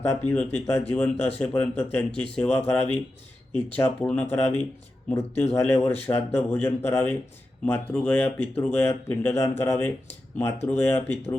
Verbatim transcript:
माता पिता जिवंत असेपर्यंत त्यांची सेवा करावी, इच्छा पूर्ण करावी, मृत्यू झाल्यावर श्राद्ध भोजन करावे, मातृगया पितृगयात पिंडदान करावे, मातृगया पितृ